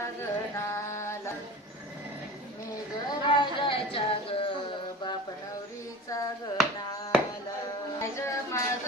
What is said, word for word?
लग्नाला मेघराजाच्या ग बाप नवरीचा ग नाला माझ